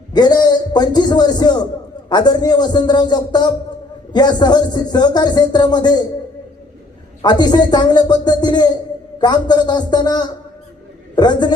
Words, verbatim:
गेले पंचवीस वर्ष आदरणीय वसंतराव जगताप या सहर सहकार क्षेत्रामध्ये अतिशय चांगल्या पद्धतीने काम करत असताना रंजनी